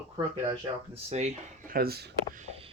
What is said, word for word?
crooked, as y'all can see, because